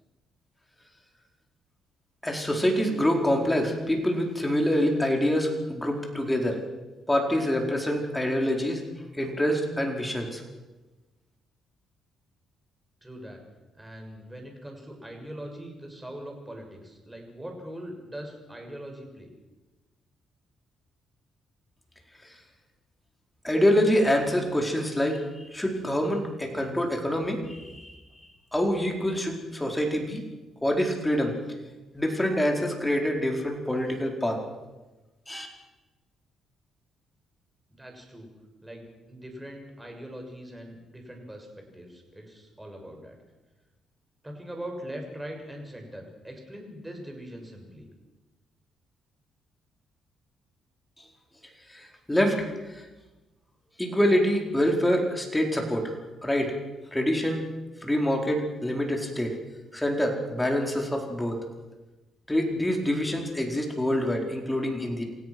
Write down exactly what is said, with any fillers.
As societies grow complex, people with similar ideas group together. Parties represent ideologies, interests, and visions. True that. And when it comes to ideology, the soul of politics, like what role does ideology play? Ideology answers questions like, should government eh, control economy? How equal should society be? What is freedom? Different answers create a different political path. That's true. Like different ideologies and different perspectives. It's all about that. Talking about left, right, and center. Explain this division simply. Left, equality, welfare, state support. Right, tradition, free market, limited state. Center, balances of both. Three- These divisions exist worldwide, including India.